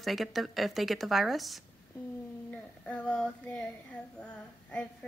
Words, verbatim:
If they get the if they get the virus? No. Well, if they have, uh, I've heard